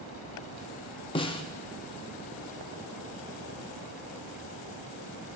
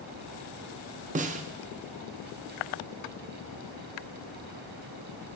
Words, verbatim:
(no speech)